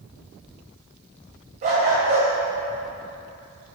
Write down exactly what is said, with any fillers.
(no speech)